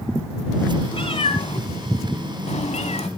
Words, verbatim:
(no speech)